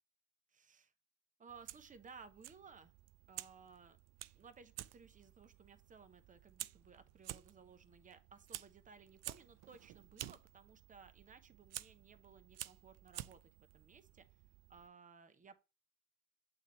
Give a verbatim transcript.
А, слушай, да, было. А, но опять же повторюсь, из-за того, что у меня в целом это как будто бы от природы заложено, я особо деталей не помню, но точно было, потому что иначе бы мне не было некомфортно работать в этом месте. А, я